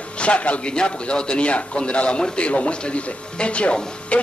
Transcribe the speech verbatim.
saca al guiñá, porque ya lo tenía condenado a muerte, y lo muestra y dice, eche homo.